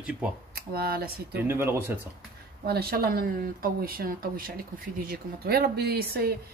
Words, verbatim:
Petit pois. Voilà, c'est tout. Une nouvelle recette ça. Voilà, Inch'Allah ما نقويش نقويش عليكم في فيديو يجيكم طويل. ربي